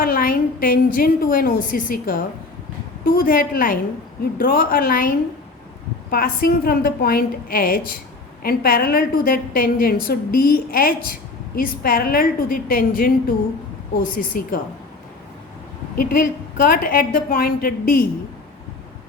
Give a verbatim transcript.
a line tangent to an O C C curve. To that line, you draw a line passing from the point H and parallel to that tangent. So D H is parallel to the tangent to O C C curve. It will cut at the point D